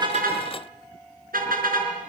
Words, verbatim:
(no speech)